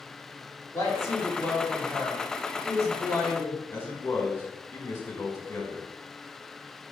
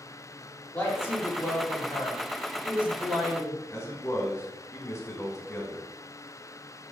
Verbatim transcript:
Light seemed to dwell from her. He was blinded. As it was, he missed it altogether.